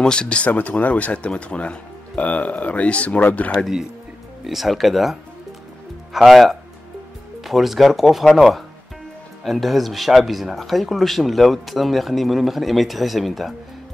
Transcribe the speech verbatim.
موسد السامة هنا ويسات هنا رئيس مراد الهادي يسأل كذا ها بوليس جارك أوف هنوا عند حزب الشعبي زنا أخي كل شيء من لو تم يخني منو يخني ما يتحسب أنت